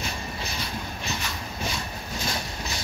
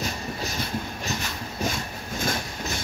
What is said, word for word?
(no speech)